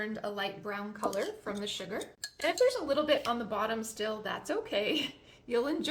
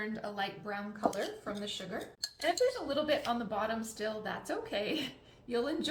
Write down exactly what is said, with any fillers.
turned a light brown color from the sugar. And if there's a little bit on the bottom still, that's okay. You'll enjoy